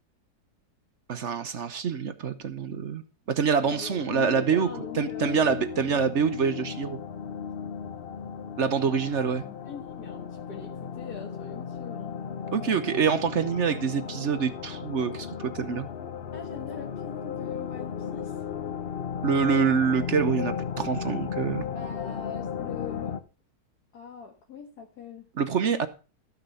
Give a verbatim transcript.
Bah, c'est un c'est un film, il y a pas tellement de bah, tu aimes bien la bande son, la la BO quoi. Tu aimes tu aimes bien la B tu aimes bien la BO du Voyage de Chihiro? La bande originale, ouais. Oui, mais alors tu peux l'écouter, heu, sur YouTube, hein. OK, OK et en tant qu'animé avec des épisodes et tout, heu, qu'est-ce que toi tu aimes bien? Ah, j'aime bien le pilote de One Piece. Le le lequel? Bon, il y en a plus de trente hein, donc heu Bah, le ah, comment il s'appelle? Le premier? Ah